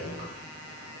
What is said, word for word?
(no speech)